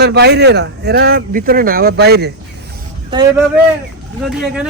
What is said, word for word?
বাইরে এরা এরা ভিতরে না, আবার বাইরে। তাই এভাবে যদি এখানে